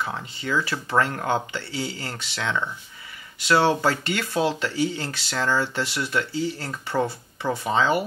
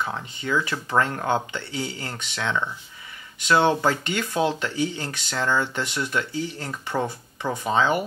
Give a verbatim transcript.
icon here to bring up the E-Ink Center. So by default, the E-Ink Center, this is the E-Ink pro profile.